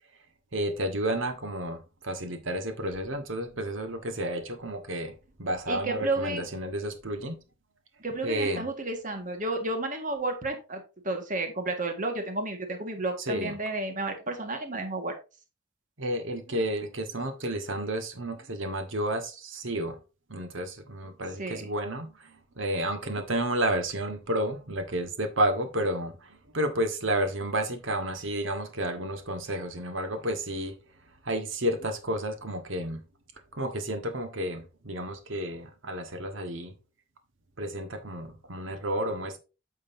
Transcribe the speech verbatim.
eh, te ayudan a como facilitar ese proceso. Entonces, pues eso es lo que se ha hecho como que ¿Y basado en qué las plugin, recomendaciones de esos plugins. qué plugin estás Eh, utilizando? Yo, yo manejo WordPress, ah, entonces completo el blog. Yo tengo mi, yo tengo mi blog también sí, de, de mi marca personal y manejo WordPress. eh, el que, el que estamos utilizando es uno que se llama Yoast S E O. Entonces, me parece que es Sí. bueno. Eh, aunque no tenemos la versión Pro, la que es de pago, pero, pero pues la versión básica aún así digamos que da algunos consejos. Sin embargo, pues sí hay ciertas cosas como que, como que siento como que, digamos que al hacerlas allí presenta como, como un error o muestra